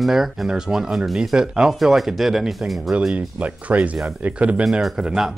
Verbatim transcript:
there, and there's one underneath it. I don't feel like it did anything really like crazy. I, it could have been there, it could have not